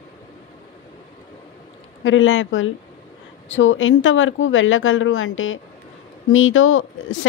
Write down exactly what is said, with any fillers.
Reliable. So ఎంతవరకు వెళ్ళగలరు అంటే మీతో